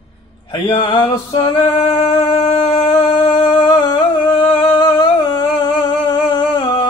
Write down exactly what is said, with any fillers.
حي على الصلاة.